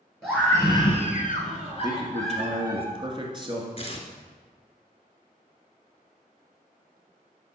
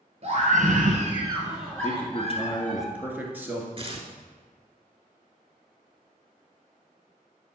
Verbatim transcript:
They could retire with perfect self-discipline.